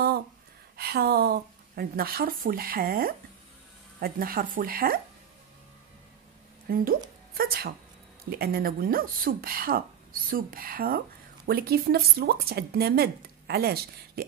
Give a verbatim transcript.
ح عندنا حرف الحاء، عندنا حرف الحاء عنده فتحة لأننا قلنا سبحة سبحة، ولكن في نفس الوقت عندنا مد. علاش؟